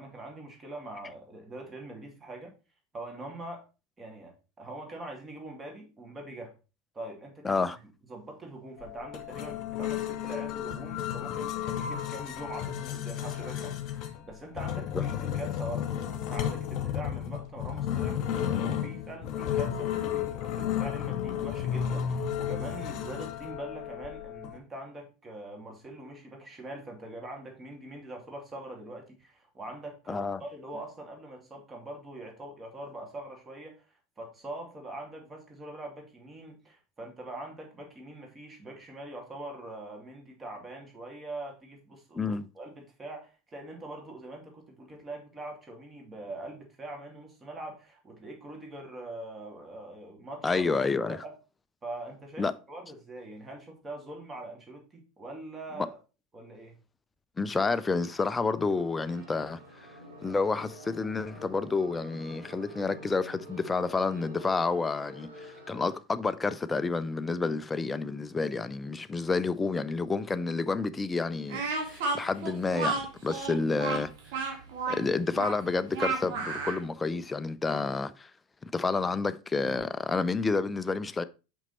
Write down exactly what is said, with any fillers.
أنا كان عندي مشكلة مع إدارة ريال مدريد في حاجة، هو إن هم يعني هو كانوا عايزين يجيبوا مبابي ومبابي جه. طيب أنت كده اه ظبطت الهجوم، فأنت عندك تقريبا خمس ست لاعيبة في الهجوم، أنت ممكن يمكن كام يجيبهم عشر سنين زي محدش فاكر. بس أنت عندك في الكارثة أكتر، عندك الدفاع من وقت ما راموس طلع في فعلا في كارثة. دفاع ريال مدريد وحش جدا، وكمان زاد الطين بلة كمان إن أنت عندك آه، مارسيلو مشي باك الشمال، فأنت جايب عندك مندي مندي تعتبر ثغرة دلوقتي، وعندك اه كارفاخال اللي هو اصلا قبل ما يتصاب كان برضو يعتبر يعتبر بقى ثغره شويه، فاتصاب، فبقى عندك فاسكيز هو اللي بيلعب باك يمين، فانت بقى عندك باك يمين مفيش، باك شمال يعتبر آه، مندي تعبان شويه، تيجي تبص تبص امم في قلب الدفاع تلاقي ان انت برضو زي ما انت كنت بتقول كده، تلاقيك بتلعب تشاوميني بقلب دفاع مع انه نص ملعب، وتلاقيك روديجر آه، آه، ماتش برضو ايوه ايوه ايوه لا. فانت شايف لا الحوار ده ازاي؟ يعني هل شوف ده ظلم على انشيلوتي ولا ما- ولا ايه؟ مش عارف يعني الصراحة برضو يعني انت اللي هو حسيت ان انت برضو يعني خلتني اركز قوي في حته الدفاع ده. فعلا ان الدفاع هو يعني كان أك- اكبر كارثه تقريبا بالنسبه للفريق، يعني بالنسبه لي يعني مش مش زي الهجوم. يعني الهجوم كان الاجوان بتيجي يعني لحد ما يعني، بس ال- الدفاع لا بجد كارثه بكل المقاييس. يعني انت انت فعلا عندك آه، انا مندي ده بالنسبه لي مش لعيب